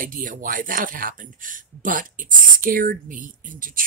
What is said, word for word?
idea why that happened, but it scared me into